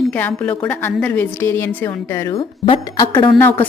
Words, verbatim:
క్యాంపులో కూడా అందరు వెజిటేరియన్సే ఉంటారు. బట్ అక్కడ ఉన్న ఒక